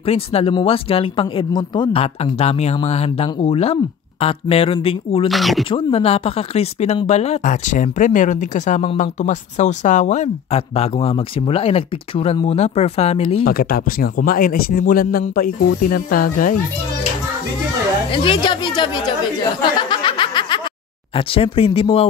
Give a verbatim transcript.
Prince na lumuwas galing pang Edmonton. At ang dami ang mga handang ulam. At meron ding ulo ng lechon na napaka-crispy ng balat. At syempre, meron ding kasamang Mang Tomas na sausawan. At bago nga magsimula ay nagpicturan muna per family. Pagkatapos nga kumain ay sinimulan ng paikuti ng tagay. Video, video, video, video. At syempre, hindi mawawala